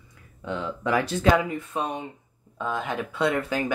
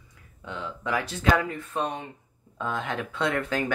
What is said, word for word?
Uh, but I just got a new phone. I uh, had to put everything back.